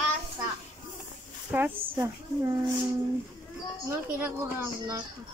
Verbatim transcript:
Casa. Casa. Hmm. No kira kurang belakang.